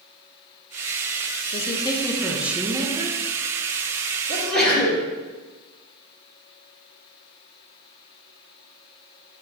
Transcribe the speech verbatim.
Does he take me for a shoemaker?